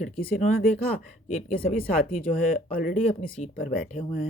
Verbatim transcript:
खिड़की से इन्होंने देखा कि इनके सभी साथी जो है ऑलरेडी अपनी सीट पर बैठे हुए हैं।